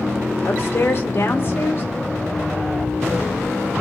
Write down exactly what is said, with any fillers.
Upstairs and downstairs?